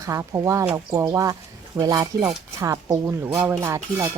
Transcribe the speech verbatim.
นะคะเพราะว่าเรากลัวว่าเวลาที่เราฉาบปูนหรือว่าเวลาที่เราจะ